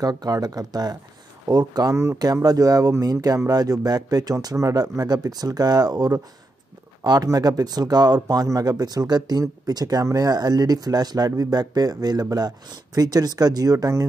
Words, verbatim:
का कार्ड करता है। और काम कैमरा जो है वो मेन कैमरा है जो बैक पे चौंसठ मेगापिक्सल का है और आठ मेगापिक्सल का और पाँच मेगापिक्सल का तीन पीछे कैमरे हैं। एलईडी फ्लैश लाइट भी बैक पे अवेलेबल है। फीचर इसका जियो टैगिंग